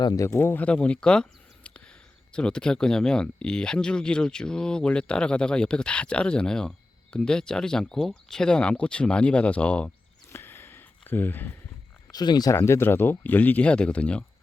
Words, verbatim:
안 되고 하다 보니까 저는 어떻게 할 거냐면 이 한 줄기를 쭉 원래 따라가다가 옆에 거 다 자르잖아요. 근데 자르지 않고 최대한 암꽃을 많이 받아서 그 수정이 잘 안 되더라도 열리게 해야 되거든요.